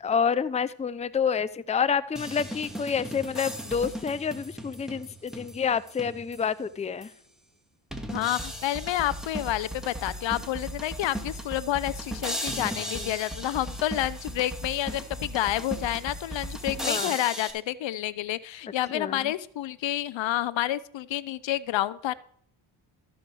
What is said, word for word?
और हमारे स्कूल में तो ऐसी था। और आपके मतलब कि कोई ऐसे मतलब दोस्त हैं जो अभी भी स्कूल के जिन जिनकी आपसे अभी भी बात होती है? हाँ, पहले मैं आपको ये वाले पे बताती हूँ। आप बोल रहे थे ना कि आपके स्कूल में बहुत रेस्ट्रिक्शन थी, जाने नहीं दिया जाता था। हम तो लंच ब्रेक में ही अगर कभी गायब हो जाए ना, तो लंच ब्रेक में ही हाँ। घर आ जाते थे खेलने के लिए। या फिर अच्छा। हमारे स्कूल के, हाँ, हमारे स्कूल के नीचे एक ग्राउंड था